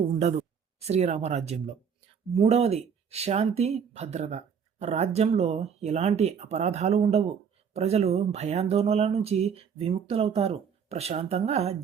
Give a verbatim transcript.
ఉండదు శ్రీరామరాజ్యంలో. మూడవది శాంతి భద్రత. రాజ్యంలో ఎలాంటి అపరాధాలు ఉండవు. ప్రజలు భయాందోళనల నుంచి విముక్తులవుతారు. ప్రశాంతంగా